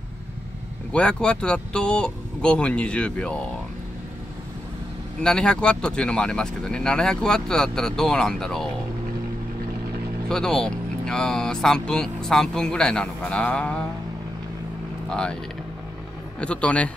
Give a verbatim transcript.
ごひゃくワットだとごふんにじゅうびょう、ななひゃくワットというのもありますけどね、ななひゃくワットだったらどうなんだろう。それでもさんぷんさんぷんぐらいなのかな。はい、ちょっとね